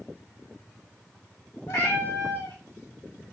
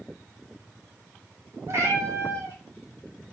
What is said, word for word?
(no speech)